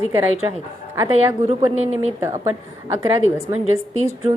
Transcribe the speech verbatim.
करायचे आहे। आता या गुरुपौर्णिमेनिमित्त आपण अकरा दिवस म्हणजेच तीस जून